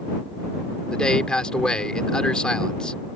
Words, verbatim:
The day passed away in utter silence.